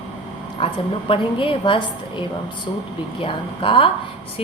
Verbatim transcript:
आज हम लोग पढ़ेंगे वस्त्र एवं सूत विज्ञान का